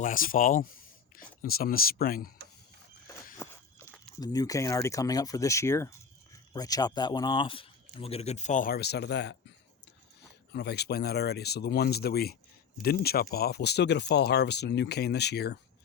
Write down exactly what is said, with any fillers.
last fall and some this spring. The new cane already coming up for this year, where I chop that one off and we'll get a good fall harvest out of that. I don't know if I explained that already. So the ones that we didn't chop off, we'll still get a fall harvest and a new cane this year.